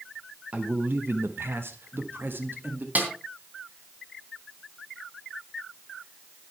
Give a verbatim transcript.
I will live in the past, the present, and the...